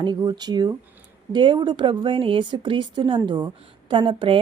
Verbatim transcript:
అని గూర్చియు దేవుడు ప్రభువైన యేసుక్రీస్తునందు తన ప్రేమ